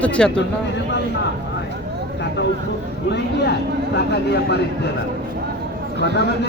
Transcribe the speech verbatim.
ছিয়াত্তর না টাকা দিয়ে পারি